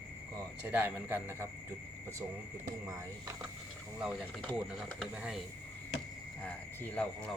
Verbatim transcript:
ก็ใช้ได้เหมือนกันนะครับจุดประสงค์จุดมุ่งหมายของเราอย่างที่พูดนะครับคือไม่ให้ที่เล่าของเรา